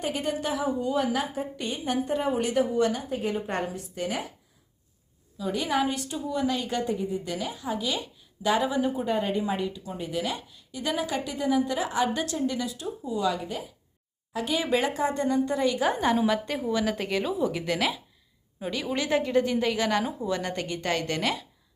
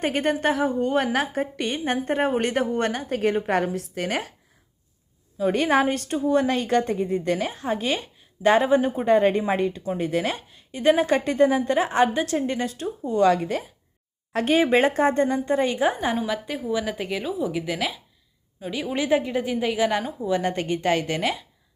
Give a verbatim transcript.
ತೆಗೆದಂತಹ ಹೂವನ್ನು ಕಟ್ಟಿ ನಂತರ ಉಳಿದ ಹೂವನ್ನು ತೆಗೆಯಲು ಪ್ರಾರಂಭಿಸ್ತೇನೆ. ನೋಡಿ, ನಾನು ಇಷ್ಟು ಹೂವನ್ನು ಈಗ ತೆಗೆದಿದ್ದೇನೆ. ಹಾಗೆಯೇ ದಾರವನ್ನು ಕೂಡ ರೆಡಿ ಮಾಡಿ ಇಟ್ಕೊಂಡಿದ್ದೇನೆ. ಇದನ್ನು ಕಟ್ಟಿದ ನಂತರ ಅರ್ಧ ಚೆಂಡಿನಷ್ಟು ಹೂವು ಆಗಿದೆ. ಹಾಗೆಯೇ ಬೆಳಕಾದ ನಂತರ ಈಗ ನಾನು ಮತ್ತೆ ಹೂವನ್ನು ತೆಗೆಯಲು ಹೋಗಿದ್ದೇನೆ. ನೋಡಿ, ಉಳಿದ ಗಿಡದಿಂದ ಈಗ ನಾನು ಹೂವನ್ನು ತೆಗಿತಾ ಇದ್ದೇನೆ.